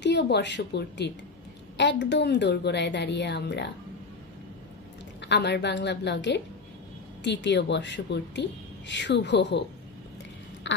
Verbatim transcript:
তৃতীয় বর্ষপূর্তির একদম দোরগোড়ায় দাঁড়িয়ে আমরা। আমার বাংলা ব্লগের তৃতীয় বর্ষপূর্তি শুভ হোক।